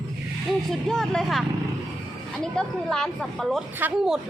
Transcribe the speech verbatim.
สุดยอดเลยค่ะอันนี้ก็คือร้านสับปะรดทั้งหมด